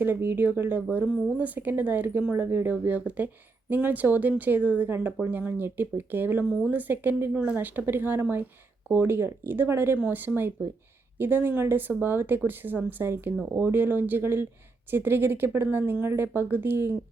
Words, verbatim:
ചില വീഡിയോകളുടെ വെറും മൂന്ന് സെക്കൻഡ് ദൈർഘ്യമുള്ള വീഡിയോ ഉപയോഗത്തെ നിങ്ങൾ ചോദ്യം ചെയ്തത് കണ്ടപ്പോൾ ഞങ്ങൾ ഞെട്ടിപ്പോയി. കേവലം മൂന്ന് സെക്കൻഡിനുള്ള നഷ്ടപരിഹാരമായി കോടികൾ. ഇത് വളരെ മോശമായിപ്പോയി. ഇത് നിങ്ങളുടെ സ്വഭാവത്തെക്കുറിച്ച് സംസാരിക്കുന്നു. ഓഡിയോ ലോഞ്ചുകളിൽ ചിത്രീകരിക്കപ്പെടുന്ന നിങ്ങളുടെ പകുതി